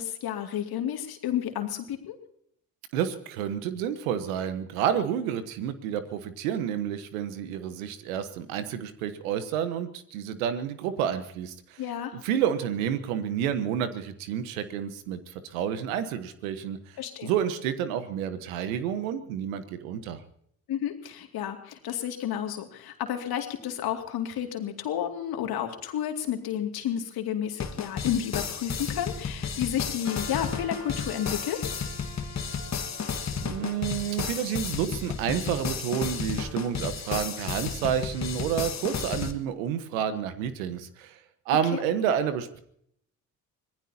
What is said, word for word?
ja regelmäßig irgendwie anzubieten? Das könnte sinnvoll sein. Gerade ruhigere Teammitglieder profitieren nämlich, wenn sie ihre Sicht erst im Einzelgespräch äußern und diese dann in die Gruppe einfließt. Ja, Viele Unternehmen kombinieren monatliche Team-Check-ins mit vertraulichen Einzelgesprächen. verstehe. So entsteht dann auch mehr Beteiligung und niemand geht unter. Mhm. Ja, das sehe ich genauso. Aber vielleicht gibt es auch konkrete Methoden oder auch Tools, mit denen Teams regelmäßig ja irgendwie überprüfen können, wie sich die ja, Fehlerkultur entwickelt. Mm, Viele Teams nutzen einfache Methoden wie Stimmungsabfragen per Handzeichen oder kurze anonyme Umfragen nach Meetings. Am Okay. Ende einer Besprechung